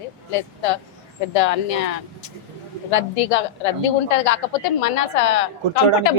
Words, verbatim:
plus పెద్ద అన్య రద్దీగా రద్దీగా ఉంటది, కాకపోతే మన కంఫర్టబుల్